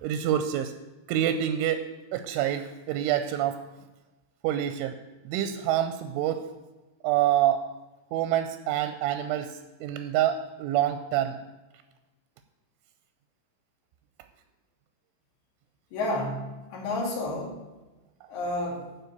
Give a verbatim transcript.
resources, creating a, a chain reaction of pollution. This harms both uh, humans and animals in the long term. Yeah, and also uh,